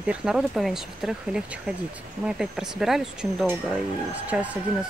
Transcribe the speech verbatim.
Во-первых, народу поменьше, во-вторых, легче ходить. Мы опять прособирались очень долго, и сейчас одиннадцать